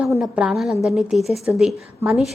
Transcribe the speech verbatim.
ఉన్న ప్రాణాలందరినీ తీసేస్తుంది. మనీషా